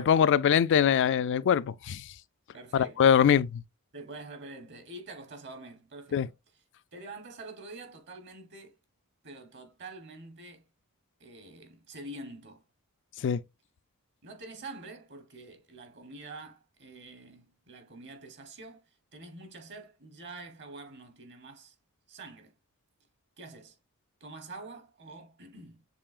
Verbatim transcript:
pongo repelente en, la- en el cuerpo para Perfecto. poder dormir. Te pones repelente y te acostás a dormir. Sí. Perfecto. Te levantás al otro día totalmente, pero totalmente eh, sediento. Sí. No tenés hambre porque la comida, eh, la comida te sació. Tenés mucha sed, ya el jaguar no tiene más sangre. ¿Qué haces? ¿Tomas agua o